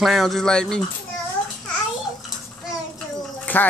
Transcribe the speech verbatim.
Clown just like me? No, Kite.